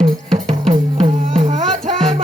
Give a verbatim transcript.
(no speech)